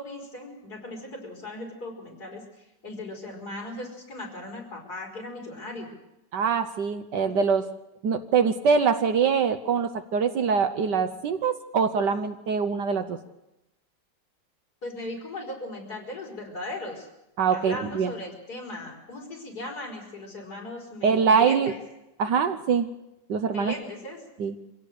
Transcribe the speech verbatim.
viste, ya con ese que te gustaban ese tipo de documentales, el de los hermanos estos que mataron al papá, que era millonario. Ah, sí, eh, de los... no, ¿te viste la serie con los actores y, la, y las cintas o solamente una de las dos? Pues me vi como el documental de los verdaderos, Ah, ok, hablando bien. sobre el tema. ¿Cómo es que se llaman este, los hermanos Me- El Meléndez? aire, ajá, sí, los hermanos, ¿Meléndez es? sí.